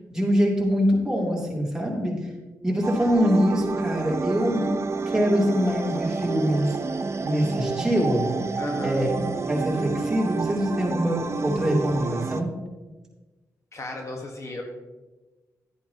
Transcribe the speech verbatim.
de um jeito muito bom, assim, sabe. E você falando nisso, cara, eu quero, assim, mais ver filmes nesse estilo, Aham. eh, mais reflexivo. Não sei se você tem alguma outra recomendação? Cara, nossa, assim, eu